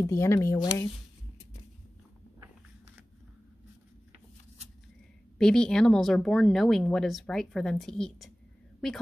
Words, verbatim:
the enemy away. Baby animals are born knowing what is right for them to eat.